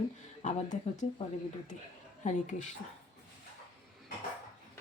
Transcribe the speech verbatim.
আবার দেখা হচ্ছে পরের ভিডিওতে। হরে কৃষ্ণ।